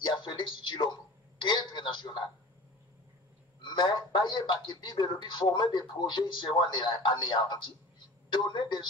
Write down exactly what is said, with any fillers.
il y a Félix Tshilombo, théâtre national. Mais, Baye Baké Bible, formé des projets, ils seront anéantis. Donner des